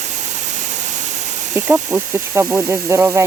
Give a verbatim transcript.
І капусточка буде здоровенька.